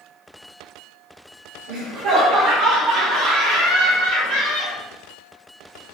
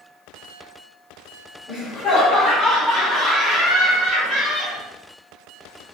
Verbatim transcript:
(no speech)